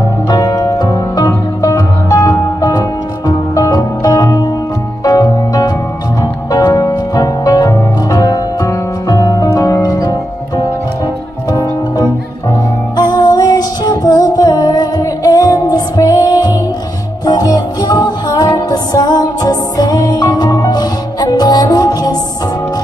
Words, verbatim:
Song to sing, and then a kiss.